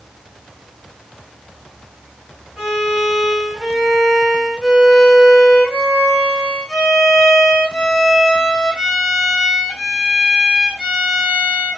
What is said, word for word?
(no speech)